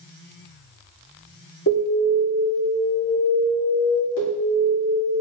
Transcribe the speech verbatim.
(no speech)